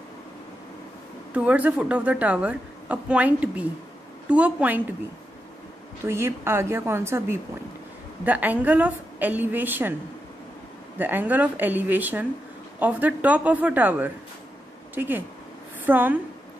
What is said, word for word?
towards the foot of the tower a point B, to a point B. तो ये आ गया कौन सा B point. The angle of elevation, the angle of elevation of the top of a tower, ठीक है, from